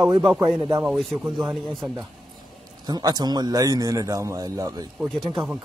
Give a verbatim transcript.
wai ba ku yi nadama wai sai kun zo hannun yan sanda? Tun a can wallahi ne nadama ya labai. Oke tun kafin